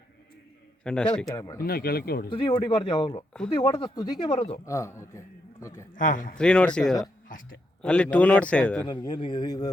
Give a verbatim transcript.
ಇನ್ನು ಕೆಳಕ್ಕೆ ಹೊಡಿ, ತುದಿ ಹೊಡಿಬಾರ್ದು ಯಾವಾಗಲೂ. ತುದಿ ಹೊಡೆದ ತುದಿಗೆ ಬರೋದು. ಹಾಂ ಓಕೆ ಓಕೆ ಹಾಂ ತ್ರೀ ನೋಟ್ಸ್ ಇದೆ ಅಷ್ಟೇ, ಅಲ್ಲಿ ಟೂ ನೋಟ್ಸ್ ಇದೆ.